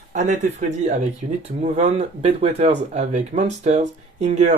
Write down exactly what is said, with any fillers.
Annette et Freddy avec You Need to Move On, Bedweters avec Monsters, Inger